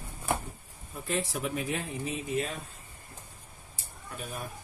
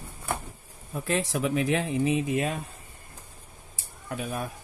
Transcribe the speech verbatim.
Oke sobat media, ini dia adalah